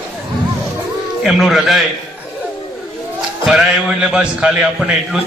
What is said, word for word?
એમનું હૃદય ભરાયું એટલે બસ ખાલી આપણને એટલું